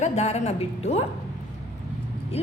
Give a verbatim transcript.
ದಾರನ ಬಿಟ್ಟು